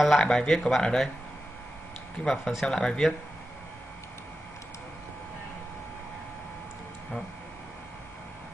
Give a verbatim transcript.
lại bài viết của bạn ở đây, kích vào phần xem lại bài viết. Đó.